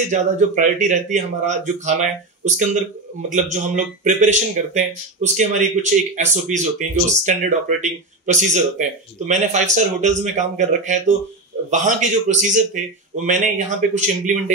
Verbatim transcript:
ज्यादा जो प्रायोरिटी रहती है हमारा जो खाना है उसके अंदर, मतलब जो हम लोग प्रिपरेशन करते हैं उसकी हमारी कुछ एक एसओपीज होती हैं, जो स्टैंडर्ड ऑपरेटिंग प्रोसीजर होते हैं। तो मैंने फाइव स्टार होटल्स में काम कर रखा है, तो वहां के जो प्रोसीजर थे वो मैंने यहाँ पे कुछ इम्प्लीमेंट